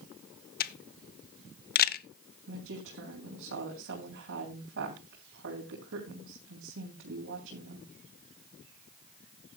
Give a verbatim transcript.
Midget turned and saw that someone had, in fact, parted the curtains and seemed to be watching them.